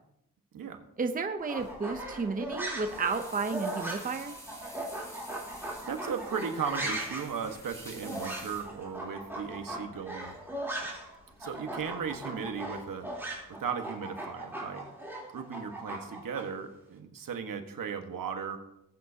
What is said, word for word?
Is there a way to boost humidity without buying a humidifier? That's a pretty common issue, uh, especially in winter or with the A C going. So you can raise humidity with a without a humidifier by grouping your plants together and setting a tray of water